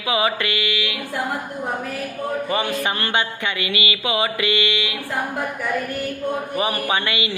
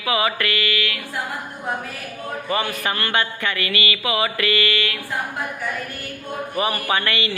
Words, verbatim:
போற்றி ஓம் சம்பத்கரிணி போற்றி ஓம் பனை